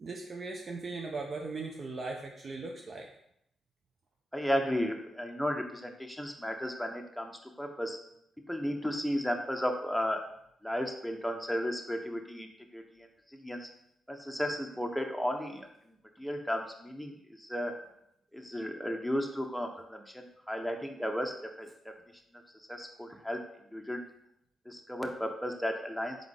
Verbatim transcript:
This careers confusion about what a meaningful life actually looks like. I agree. Uh, You know, representations matters when it comes to purpose. People need to see examples of uh, lives built on service, creativity, integrity, and resilience. When success is portrayed only in material terms, meaning is uh, is re- reduced to co- consumption. Highlighting diverse defi- definition of success could help individuals discover purpose that aligns